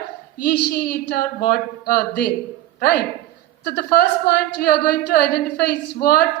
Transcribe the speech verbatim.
he, she, it are, what, uh, they, right? So the first point we are going to identify is what,